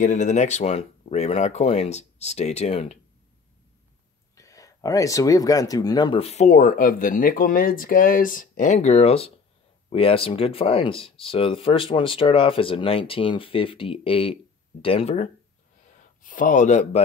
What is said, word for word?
Get into the next one, Ravenhawk Coins. Stay tuned. All right, so we have gotten through number four of the nickel mids, guys and girls. We have some good finds. So the first one to start off is a nineteen fifty-eight Denver, followed up by